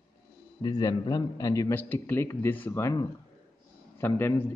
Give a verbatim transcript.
this emblem, and you must click this one. Sometimes